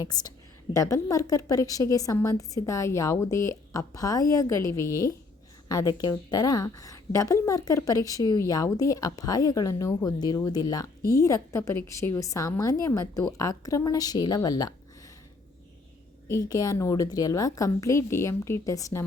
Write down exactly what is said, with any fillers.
Next, double marker ಪರೀಕ್ಷೆಗೆ ಸಂಬಂಧಿಸಿದ ಯಾವುದೇ ಅಪಾಯಗಳಿವೆಯೇ? ಅದಕ್ಕೆ ಉತ್ತರ, ಡಬಲ್ ಮಾರ್ಕರ್ ಪರೀಕ್ಷೆಯು ಯಾವುದೇ ಅಪಾಯಗಳನ್ನು ಹೊಂದಿರುವುದಿಲ್ಲ. ಈ ರಕ್ತ ಪರೀಕ್ಷೆಯು ಸಾಮಾನ್ಯ ಮತ್ತು ಆಕ್ರಮಣಶೀಲವಲ್ಲ. ಈಗ ನೋಡಿದ್ರಿ ಅಲ್ವಾ, ಕಂಪ್ಲೀಟ್ ಡಿ ಎಮ್ ಟಿ ಟೆಸ್ಟ್ನ